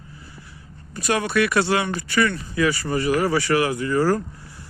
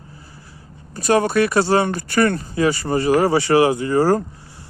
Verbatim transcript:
Müsabakayı kazanan bütün yarışmacılara başarılar diliyorum.